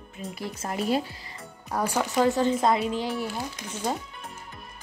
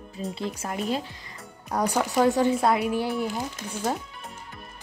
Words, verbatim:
print की एक साड़ी है, सॉरी सॉरी साड़ी नहीं है, ये है दिस इज़ अ